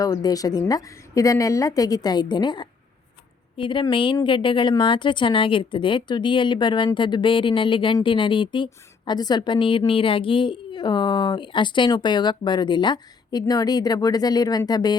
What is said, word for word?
ಉದ್ದೇಶದಿಂದ ಇದನ್ನೆಲ್ಲ ತೆಗಿತಾ ಇದ್ದೇನೆ. ಇದರ ಮೇನ್ ಗೆಡ್ಡೆಗಳು ಮಾತ್ರ ಚೆನ್ನಾಗಿರ್ತದೆ. ತುದಿಯಲ್ಲಿ ಬರುವಂಥದ್ದು ಬೇರಿನಲ್ಲಿ ಗಂಟಿನ ರೀತಿ ಅದು ಸ್ವಲ್ಪ ನೀರು ನೀರಾಗಿ ಅಷ್ಟೇನು ಉಪಯೋಗಕ್ಕೆ ಬರೋದಿಲ್ಲ. ಇದು ನೋಡಿ, ಇದರ ಬುಡದಲ್ಲಿರುವಂಥ ಬೇರು